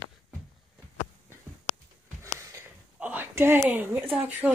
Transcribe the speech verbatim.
Oh dang, it's actually